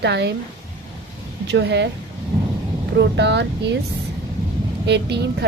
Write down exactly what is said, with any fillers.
time जो है proton is eighteen